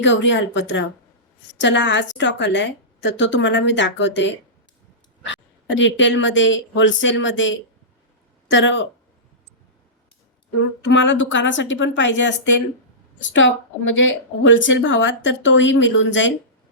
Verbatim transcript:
गौरी अल्पतराव. चला आज स्टॉक आलाय तर तो तुम्हाला मी दाखवते. रिटेलमध्ये, होलसेलमध्ये, तर तुम्हाला दुकानासाठी पण पाहिजे असतील स्टॉक म्हणजे होलसेल भावात तर तोही मिळून जाईल.